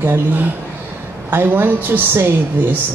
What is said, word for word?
I want to say this.